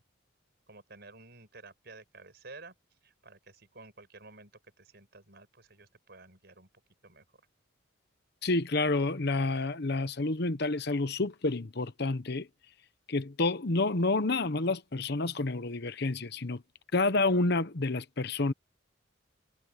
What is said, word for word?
como tener una terapia de cabecera para que así con cualquier momento que te sientas mal, pues ellos te puedan guiar un poquito mejor. Sí, claro, la, la salud mental es algo súper importante, que to- no, no nada más las personas con neurodivergencia, sino cada una de las personas